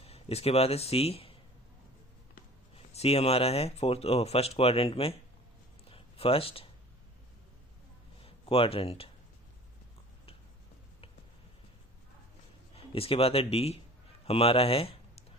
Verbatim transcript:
इसके बाद है सी, सी हमारा है फोर्थ ओ फर्स्ट क्वाड्रेंट में, फर्स्ट क्वाड्रेंट। इसके बाद है डी, हमारा है